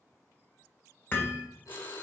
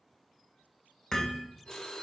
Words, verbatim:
(no speech)